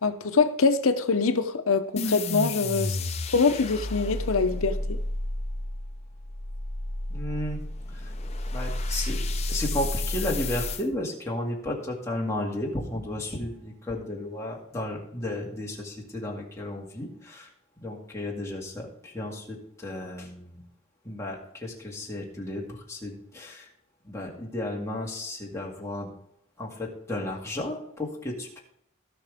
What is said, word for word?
Alors pour toi, qu'est-ce qu'être libre, heu, concrètement? Je comment tu définirais toi la liberté? Mmh, bah, c'est c'est compliqué la liberté parce qu'on n'est pas totalement libre. On doit suivre les codes de loi dans le- de- des sociétés dans lesquelles on vit. Donc, il y a déjà ça. Puis ensuite, euh, bah, qu'est-ce que c'est être libre? C'est, bah, idéalement, c'est d'avoir en fait de l'argent pour que tu